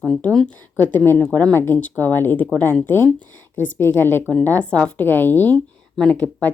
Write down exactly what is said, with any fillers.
చేసుకుంటూ కొత్తిమీరను కూడా మగ్గించుకోవాలి. ఇది కూడా అంతే క్రిస్పీగా లేకుండా సాఫ్ట్గా అయ్యి మనకి